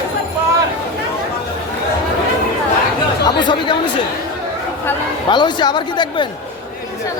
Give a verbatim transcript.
আপু ছবি কেমন হয়েছে? ভালো হয়েছে। আবার কি দেখবেন?